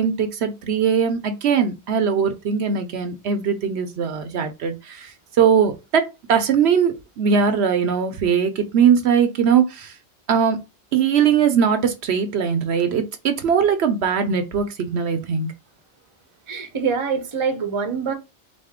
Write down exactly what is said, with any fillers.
Takes at three a m. Again, I'll overthink, and again, everything is uh, shattered. So that doesn't mean we are, uh, you know, fake. It means like, you know, um, healing is not a straight line, right? It's it's more like a bad network signal, I think. Yeah, it's like one bug